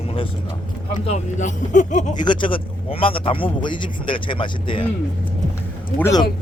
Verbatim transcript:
주문했습니다. 감사합니다. 이것저것 오만 거 다 먹어보고 이 집 순대가 제일 맛있대요. 음. 우리도